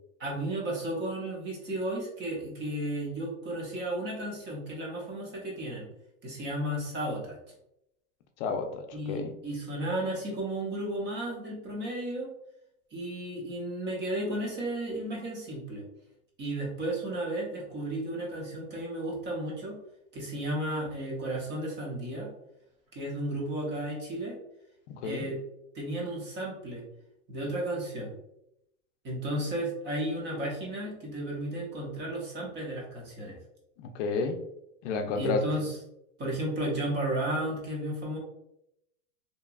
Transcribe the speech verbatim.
A mí me pasó con los Beastie Boys que, que yo conocía una canción, que es la más famosa que tienen, que se llama Sabotage. Sabotage, ok. Y, y sonaban así como un grupo más del promedio y, y me quedé con esa imagen simple. Y después una vez descubrí que una canción que a mí me gusta mucho, que se llama eh, Corazón de Sandía, que es de un grupo acá de Chile, Ok. eh, tenían un sample de otra canción. Entonces hay una página que te permite encontrar los samples de las canciones. Ok. Y la Y encontraste. entonces, por ejemplo, Jump Around, que es bien famoso.